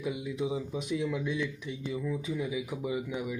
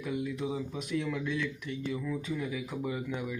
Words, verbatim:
કરી લીધો તો પછી એમાં ડિલીટ થઈ ગયો. હું થયું ને કંઈ ખબર જ ના પડી.